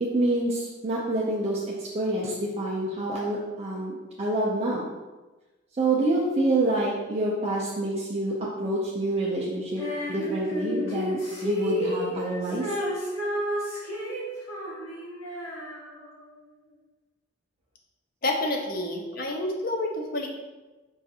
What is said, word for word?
It means not letting those experiences define how I, um, I love now. So, do you feel like your past makes you approach new relationship differently than you would have otherwise? There's no escape for me now. Definitely, I am slower to fully